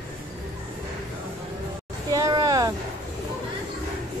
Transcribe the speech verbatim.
Sierra.